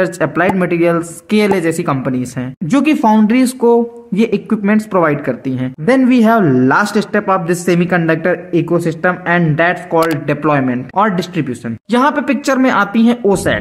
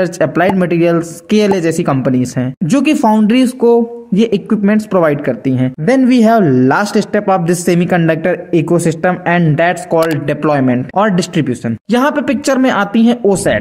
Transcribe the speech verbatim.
Applied materials, के L A जैसी companies हैं जो कि फाउंड्रीज को ये इक्विपमेंट्स प्रोवाइड करती हैं। Then we have last step of this semiconductor ecosystem and that's called deployment और डिस्ट्रीब्यूशन। यहाँ पे पिक्चर में आती है ओसैट।